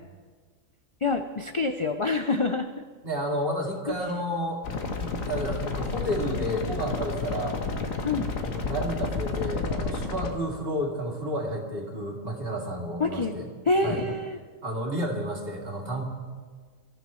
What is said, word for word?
いや、好きですよ。ね、あの私一回あのホテルでご飯食べてたら、うん、何人か連れて宿泊フロアのフロアに入っていく牧原さんを見まして、えーはい、あのリアルで見まして、あの